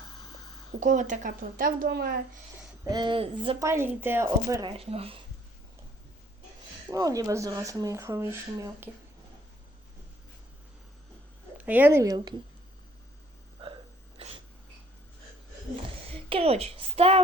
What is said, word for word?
У кого така плита вдома, запалюйте обережно. Ну, либо з дорослими, якщо ви ще мелкі. А я не мелкий. Короче, став.